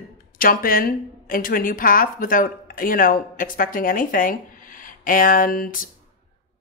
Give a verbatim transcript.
jump in into a new path without, you know, expecting anything. And